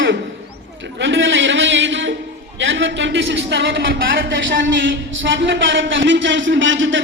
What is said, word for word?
రెండు వేల ఇరవై ఐదు జనవరి ట్వంటీ సిక్స్ తర్వాత మన భారతదేశాన్ని స్వర్ణ భారత్ అందించాల్సిన బాధ్యత